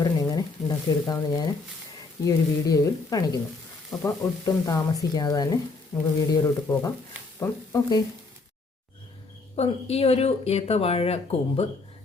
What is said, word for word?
എങ്ങനെ ഉണ്ടാക്കിയെടുക്കാമെന്ന് ഞാൻ ഈ ഒരു വീഡിയോയിൽ കാണിക്കുന്നു. അപ്പോൾ ഒട്ടും താമസിക്കാതെ തന്നെ നമുക്ക് വീഡിയോയിലോട്ട് പോകാം. അപ്പം ഓക്കെ, അപ്പം ഈ ഒരു ഏത്തവാഴ കൂമ്പ്